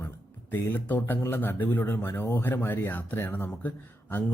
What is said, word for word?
തേയിലത്തോട്ടങ്ങളുടെ നടുവിലൂടെ മനോഹരമായ യാത്രയാണ് നമുക്ക് അങ്ങ്